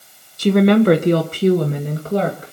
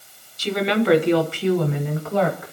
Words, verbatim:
She remembered the old pew woman and clerk,